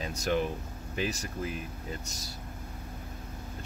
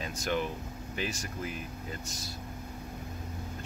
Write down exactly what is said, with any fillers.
And so basically it's